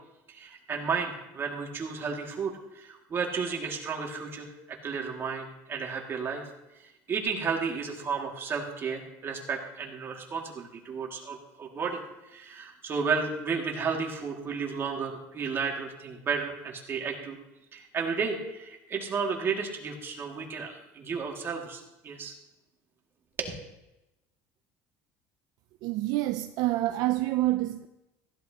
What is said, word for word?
and mind. When we choose healthy food, we are choosing a stronger future, a clearer mind, and a happier life. Eating healthy is a form of self care, respect, and you know, responsibility towards our, our body. So, well, with, with healthy food, we live longer, feel lighter, think better, and stay active every day. It's one of the greatest gifts you know, we can give ourselves. Yes. Yes, uh, as we were dis-